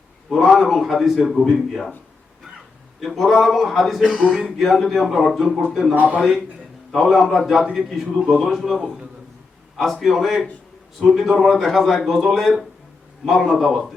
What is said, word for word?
কোরআন এবং হাদিসের গভীর জ্ঞান। এই কোরআন এবং হাদিসের গভীর জ্ঞান যদি আমরা অর্জন করতে না পারি, তাহলে আমরা জাতিকে কি শুধু গজল শোনাবো? আজকে অনেক সুন্নি দরবারে দেখা যায় গজলের মারনা দাওয়াত।